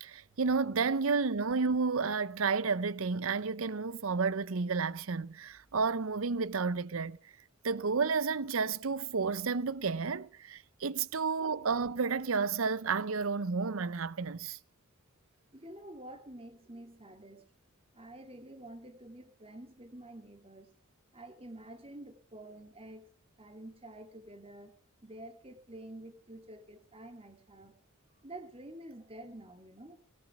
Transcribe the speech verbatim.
You know, then you'll know you uh, tried everything and you can move forward with legal action or moving without regret. The goal isn't just to force them to care, it's to uh, protect yourself and your own home and happiness. You know what makes me saddest? I really wanted to be friends with my neighbors. I imagined borrowing eggs, having chai together, their kid playing with future kids I might have. That dream is dead now, you know.